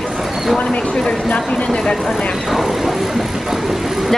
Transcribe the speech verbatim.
You want to make sure there's nothing in there that's unnatural.